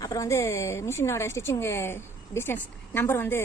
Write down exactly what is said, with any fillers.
அப்புறம் வந்து மிஷினோட ஸ்டிச்சிங் டிஸ்டன்ஸ் நம்பர் வந்து